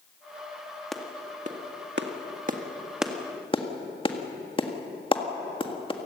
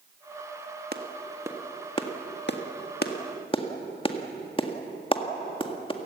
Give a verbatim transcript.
(no speech)